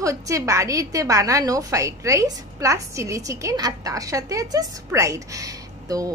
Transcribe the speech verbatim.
হচ্ছে বাড়িতে বানানো fried rice plus chilli chicken আর তার সাথে আছে স্প্রাইট। তো